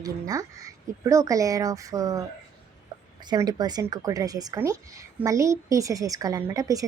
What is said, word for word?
గిన్నె. ఇప్పుడు ఒక layer of seventy percent cooked rice వేసుకొని మళ్ళీ పీసెస్ వేసుకోవాలన్నమాట. పీసెస్